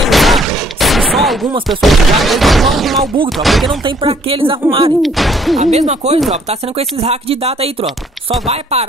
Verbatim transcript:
Se só algumas pessoas usaram, eles não vão arrumar o bug, tropa, porque não tem pra que eles arrumarem. A mesma coisa, tropa, tá sendo com esses hacks de data aí, tropa. Só vai parar